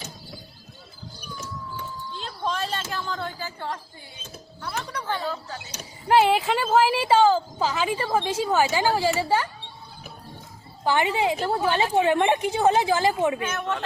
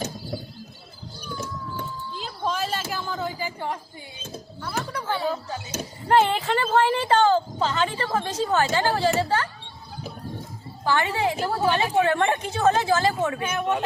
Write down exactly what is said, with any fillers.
কি ভয় লাগে আমার ওইটা চড়তে। আমার কোনো ভয় লাগে না, এখানে ভয় নেই, তাও পাহাড়িতে বেশি ভয়, তাই না জয়দেবদা? পাহাড়িতে তবু জলে পড়বে, মানে কিছু হলে জলে পড়বে।